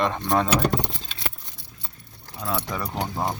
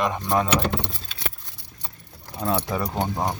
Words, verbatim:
Bismillahirrahmanirrahim. Anahtarı kondu abi.